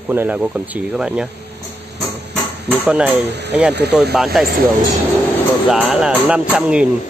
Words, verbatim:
Con này là gỗ cẩm chì các bạn nhé. Những con này anh em chúng tôi bán tại xưởng có giá là năm trăm nghìn